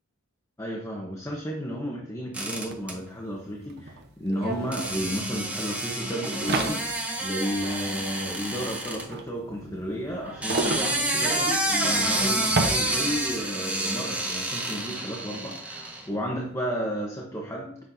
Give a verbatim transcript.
أيوه فاهمك، بس أنا شايف إن هُم محتاجين يتكلموا برضه مع الاتحاد الأفريقي، إن هُم آآ مثلًا الاتحاد الأفريقي يسدد ديون لل لدوري أبطال أفريقيا والكونفدرالية عشان يقدروا يحطوا جدول زي مرّة يعني champions league تلاتة وأربعة وعندك بقى سبت وحد.